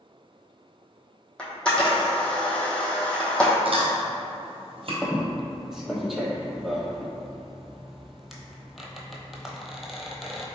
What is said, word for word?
Let's check. Uh,